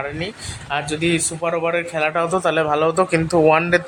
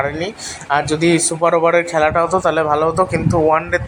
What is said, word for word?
পারেনি। আর যদি সুপার ওভারের খেলাটা হতো তাহলে ভালো হতো, কিন্তু ওয়ান ডে